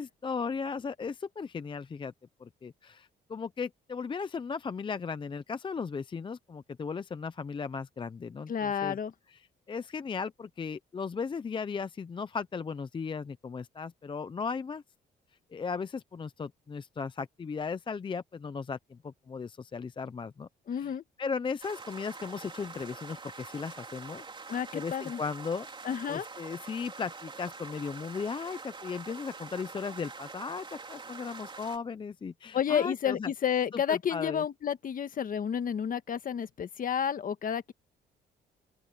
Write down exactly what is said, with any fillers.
historia, o sea, es supergenial, fíjate, porque como que te volvieras en una familia grande. En el caso de los vecinos, como que te vuelves en una familia más grande, ¿no? Entonces, Claro. es genial porque los ves de día a día, así no falta el buenos días ni cómo estás, pero no hay más. Eh, a veces por nuestro nuestras actividades al día, pues no nos da tiempo como de socializar más, ¿no? Ujú. Pero en esas comidas que hemos hecho entre vecinos, porque sí las hacemos Ah, de qué vez en padre. cuando, Ajá. este, sí platicas con medio mundo y, ay, te ac y empiezas a contar historias del pasado, ay, ¿te acuerdas cuando éramos jóvenes? Y, Oye, ay, ¿y que, se o sea, y se cada quien lleva superpadre. un platillo y se reúnen en una casa en especial o cada quien?